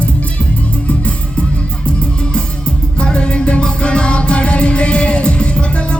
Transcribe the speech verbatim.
കടലിന്റെ മക്കളാ കടലിന്റെ